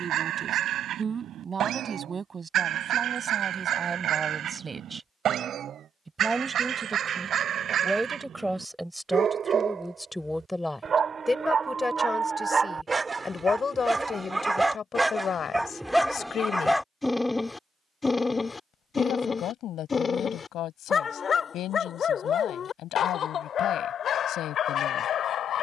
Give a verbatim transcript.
He Waters, who, now that his work was done, flung aside his iron bar and sledge. He plunged into the creek, waded across, and started through the woods toward the light. Then Maputa chanced to see, and waddled after him to the top of the rise, screaming. You have forgotten that the word of God says, "Vengeance is mine, and I will repay," saith the Lord.